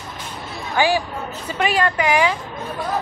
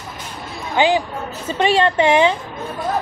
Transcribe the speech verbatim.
Ay, spray ate.